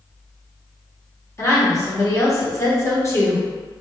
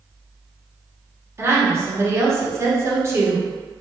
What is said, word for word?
And I knew somebody else that said so, too.